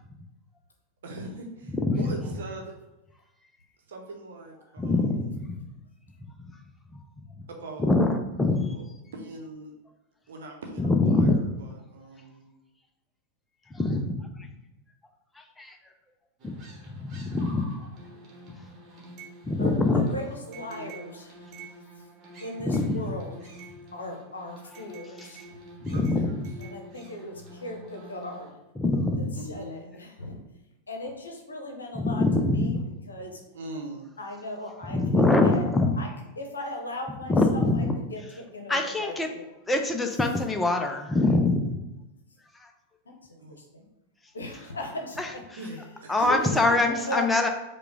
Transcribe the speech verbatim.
It said something like um, about being, well, not being a liar, but um, The, the greatest liars in this world are, are fools. And I think it was Kierkegaard that said it. And it just really meant a lot to me because mm, I know I can get, I, c- if I allowed myself, I could get taken I over can't by get fear. it to dispense any water. That's interesting. Oh, I'm sorry. I'm s- I'm not a